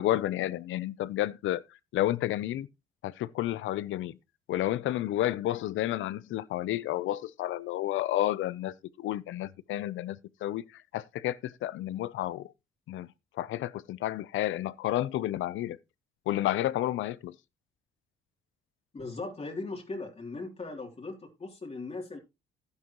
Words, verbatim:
جوّه البني آدم، يعني أنت بجد لو أنت جميل هتشوف كل اللي حواليك جميل، ولو أنت من جواك باصص دايمًا على الناس اللي حواليك أو باصص على اللي هو آه، ده الناس بتقول، ده الناس بتعمل، ده الناس بتسوي، حاسس أنت كده بتسرق من المتعة ومن فرحتك واستمتاعك بالحياة، لإنك قارنته باللي مع غيرك، واللي مع غيرك عمره ما هيخلص. بالضبط، هي دي المشكلة، إن أنت لو فضلت تبُص للناس